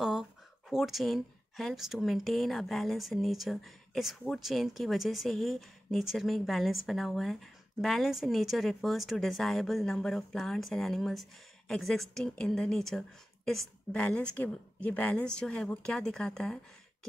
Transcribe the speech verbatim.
of food chain helps to maintain a balance in nature. इस food chain की वजह से ही nature में एक balance बना हुआ है. Balance in nature refers to desirable number of plants and animals existing in the nature. इस balance की ये balance जो है वो क्या दिखाता है